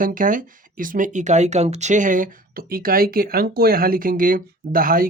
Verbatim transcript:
संख्या है, इसमें इकाई का अंक छः है तो इकाई के अंक को यहाँ लिखेंगे, दहाई